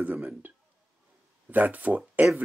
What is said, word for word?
argument that for every